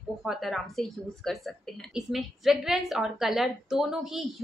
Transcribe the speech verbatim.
बहुत आराम से यूज कर सकते हैं। इसमें फ्रेग्रेंस और कलर दोनों ही